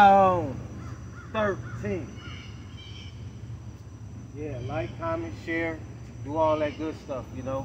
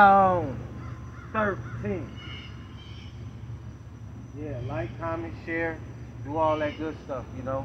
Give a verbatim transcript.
Oh, thirteen. Yeah, like, comment, share, do all that good stuff, you know.